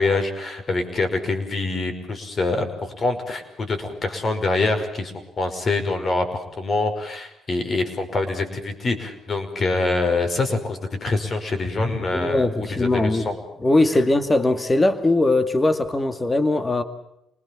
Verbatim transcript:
voyage avec avec une vie plus euh, importante ou d'autres personnes derrière qui sont coincées dans leur appartement et, et ils font pas des activités. Donc euh, ça, ça cause de la dépression chez les jeunes euh, Ouais, ou les effectivement, oui. adolescents. Oui, c'est bien ça. Donc, c'est là où, euh, tu vois, ça commence vraiment à